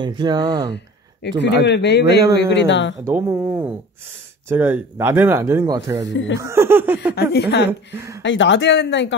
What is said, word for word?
그냥 좀 그림을 아, 매일매일 왜 그리나. 너무 제가 나대면 안 되는 것 같아가지고. 아니야. 아니 나대야 된다니까.